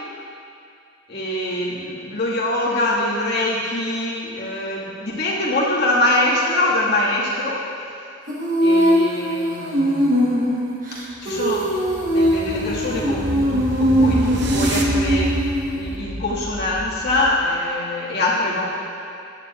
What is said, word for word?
e lo yoga, il reiki, eh, dipende molto dalla maestra o dal maestro. E ci sono delle, delle persone con, con cui puoi essere in consonanza eh, e altre no.